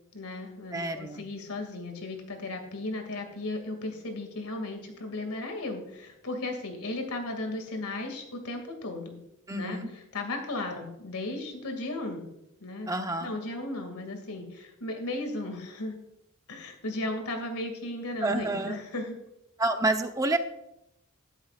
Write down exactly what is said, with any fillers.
Né, eu não Sério. consegui ir sozinha, eu tive que ir pra terapia e na terapia eu percebi que realmente o problema era eu. Porque, assim, ele estava dando os sinais o tempo todo, né, Uhum. estava claro, desde o dia um, né. Não, Aham. dia um não, mas assim, me mês um. No dia um estava meio que enganando ainda. Aham. Não, mas o o le